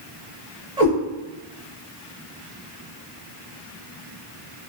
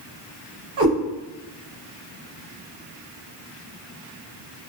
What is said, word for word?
(no speech)